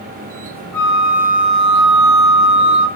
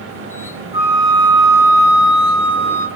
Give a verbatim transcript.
(no speech)